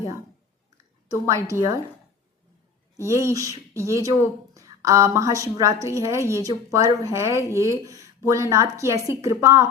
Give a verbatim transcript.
तो my dear, ये ये जो महाशिवरात्रि है, ये जो पर्व है, ये भोलेनाथ की ऐसी कृपा